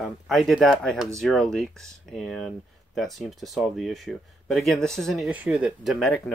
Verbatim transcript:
Um, I did that. I have zero leaks, and that seems to solve the issue. But again, this is an issue that Dometic